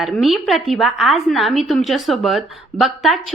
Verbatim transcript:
मी प्रतिभा. आज ना मी तुमच्यासोबत बघताच